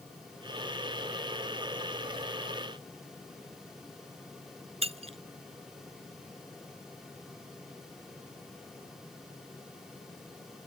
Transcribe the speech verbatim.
(no speech)